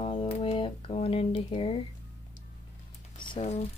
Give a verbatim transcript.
all the way up going into here. So